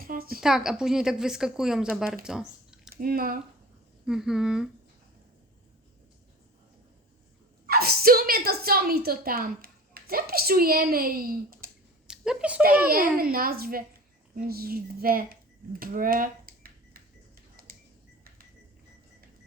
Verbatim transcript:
Tak, a później tak wyskakują za bardzo. No. Mhm. A w sumie to co mi to tam? Zapisujemy i... Zapisujemy. Dajemy nazwę. Nazwę. Br.